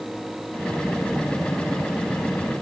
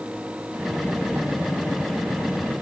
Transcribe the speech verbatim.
(no speech)